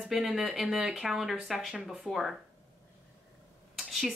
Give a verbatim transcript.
been in the in the calendar section before. She